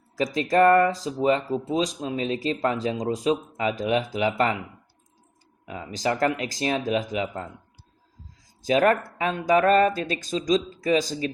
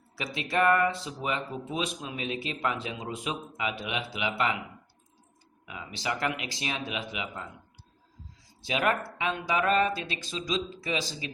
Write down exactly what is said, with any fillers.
ketika sebuah kubus memiliki panjang rusuk adalah delapan. Nah, misalkan X-nya adalah delapan. Jarak antara titik sudut ke segitiga